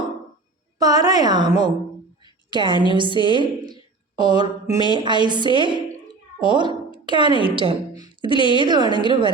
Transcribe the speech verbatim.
പറയാമോ? Can you say or may I say or can I tell? ഇതിൽ ഏത് വേണമെങ്കിലും